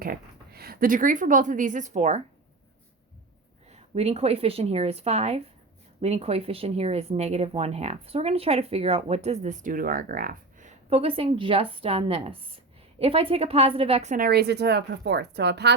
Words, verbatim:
Okay. The degree for both of these is four. Leading coefficient here is five. Leading coefficient here is negative one half. So we're going to try to figure out what does this do to our graph. Focusing just on this. If I take a positive x and I raise it to a fourth, so a positive